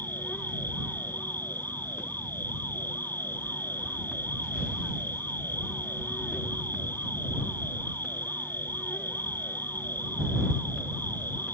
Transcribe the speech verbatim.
(no speech)